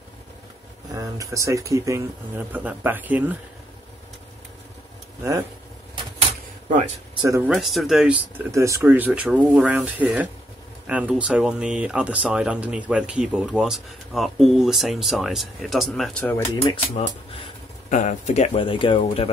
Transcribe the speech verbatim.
and for safekeeping I'm going to put that back in there. Right, so the rest of those, the screws which are all around here and also on the other side underneath where the keyboard was, are all the same size. It doesn't matter whether you mix them up, uh, forget where they go or whatever.